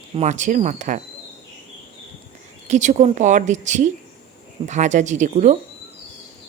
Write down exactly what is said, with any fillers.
মাছের মাথা। কিছুক্ষণ পর দিচ্ছি ভাজা জিরে গুঁড়ো,